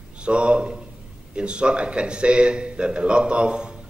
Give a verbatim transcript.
So in short, I can say that a lot of